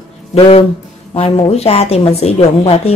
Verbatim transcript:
đường. Ngoài mũi ra thì mình sử dụng và thêm